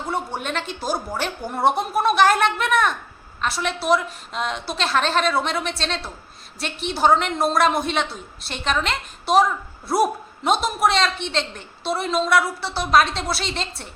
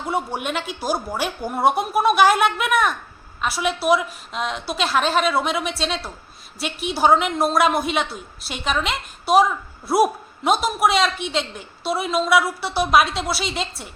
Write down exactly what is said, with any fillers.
গুলো বললে নাকি তোর বরের কোনো রকম কোনো গায়ে লাগবে না। আসলে তোর তোকে হারে হারে রোমে রোমে চেনে তো যে কি ধরনের নোংরা মহিলা তুই, সেই কারণে তোর রূপ নতুন করে আর কি দেখবে, তোর ওই নোংরা রূপ তো তোর বাড়িতে বসেই দেখছে।